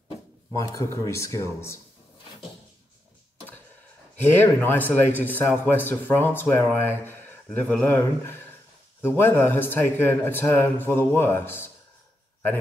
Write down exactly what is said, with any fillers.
my cookery skills. Here in isolated southwest of France, where I live alone, the weather has taken a turn for the worse.